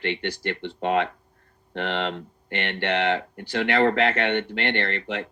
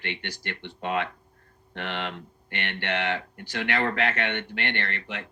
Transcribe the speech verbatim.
date this dip was bought. Um, and uh, and so now we're back out of the demand area. But